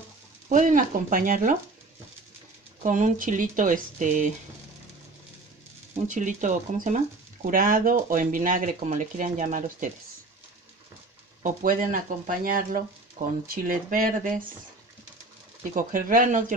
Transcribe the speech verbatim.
Pueden acompañarlo con un chilito, este, un chilito, ¿cómo se llama? Curado o en vinagre, como le quieran llamar ustedes. O pueden acompañarlo con chiles verdes, digo, serranos.